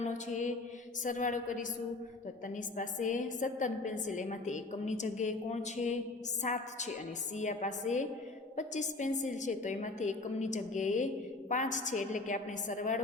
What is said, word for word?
છે સરવાળો કરીશું તો તનિષ પાસે સત્તર પેન્સિલ, એમાંથી એકમની જગ્યાએ કોણ છે સાત છે અને સિયા પાસે પચીસ પેન્સિલ છે તો એમાંથી એકમની જગ્યાએ પાંચ છે, એટલે કે આપણે સરવાળો